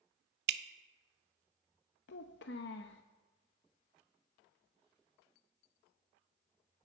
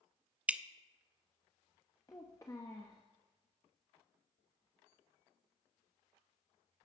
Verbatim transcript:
Super.